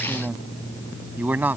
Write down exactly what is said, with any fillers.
You know, you were not